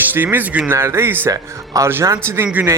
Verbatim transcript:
Geçtiğimiz günlerde ise Arjantin'in güney